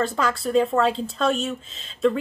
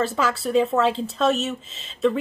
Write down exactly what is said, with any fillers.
box, so therefore I can tell you the